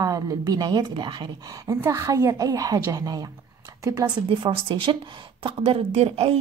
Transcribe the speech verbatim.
البنايات إلى آخره. أنت خير أي حاجة هنايا في بلاصة ديفورستيشن، تقدر دير أي